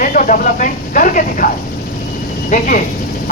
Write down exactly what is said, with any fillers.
तो डेवलपमेंट करके दिखाए। देखिए